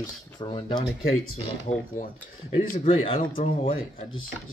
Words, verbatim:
For when Donnie Cates was on Hulk one. It is great. I don't throw them away. I just, just